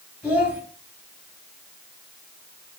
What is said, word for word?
Yes.